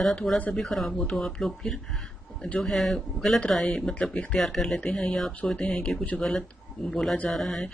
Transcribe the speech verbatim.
थोड़ा सा भी खराब हो तो आप लोग फिर जो है गलत राय मतलब इख्तियार कर लेते हैं, या आप सोचते हैं कि कुछ गलत बोला जा रहा है